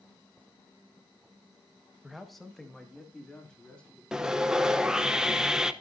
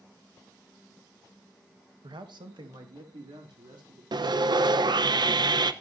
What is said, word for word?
Perhaps something might yet be done to rescue the